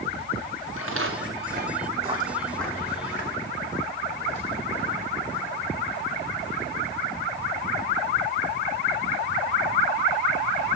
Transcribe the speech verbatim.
(no speech)